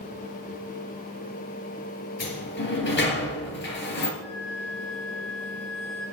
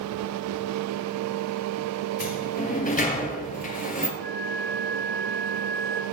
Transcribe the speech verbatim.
(no speech)